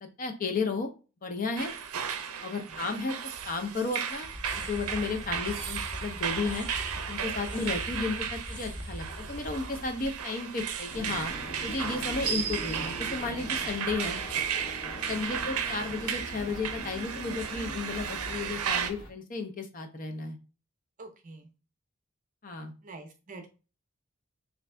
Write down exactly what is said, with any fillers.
लगता है अकेले रहो, बढ़िया है। अगर काम है तो काम करो अपना, जो मतलब मेरे फैमिली फ्रेंड्स मतलब जो भी हैं, उनके साथ में रहती हूँ, जिनके साथ मुझे अच्छा लगता है, तो मेरा उनके साथ भी एक टाइम फिक्स है कि हाँ, मुझे ये समय इनको देना है। जैसे मान लीजिए संडे है, संडे को चार बजे से छह बजे का टाइम है कि मुझे अपनी मतलब अपनी जो फैमिली फ्रेंड्स हैं, इनके साथ रहना है। ओके, हाँ, नाइस दैट